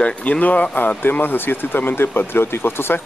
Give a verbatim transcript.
Yendo a, a temas así estrictamente patrióticos, ¿tú sabes